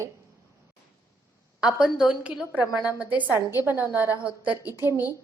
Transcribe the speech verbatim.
आपण दोन किलो प्रमाणामध्ये सांडगे बनवणार आहोत, तर इथे मी